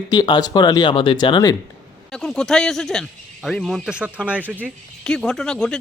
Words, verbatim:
ব্যক্তি আজফর আলী আমাদের জানালেন। এখন কোথায় এসেছেন? আমি মন্তেশ্বর থানায় এসেছি। কি ঘটনা ঘটেছে?